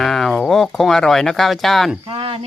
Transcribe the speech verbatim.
อ้าวโอ้คงอร่อยนะครับอาจารย์